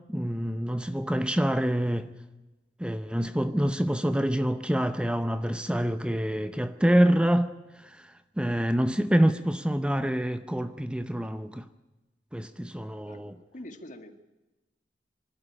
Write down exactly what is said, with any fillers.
mhmm, non si può calciare, ehm, non si può non si possono dare ginocchiate a un avversario che che atterra, ehm, non si e non si possono dare colpi dietro la nuca. Questi Certo. sono Quindi scusami,